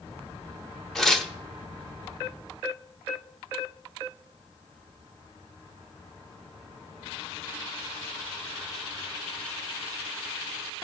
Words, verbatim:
(no speech)